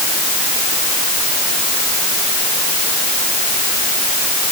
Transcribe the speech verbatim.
(no speech)